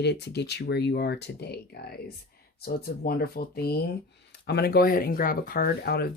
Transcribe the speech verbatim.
to get you where you are today, guys. So it's a wonderful thing. I'm going to go ahead and grab a card out of